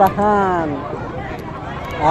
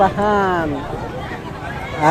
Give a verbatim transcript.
Tahan.